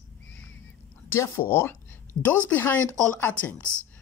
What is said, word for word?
Therefore, those behind all attempts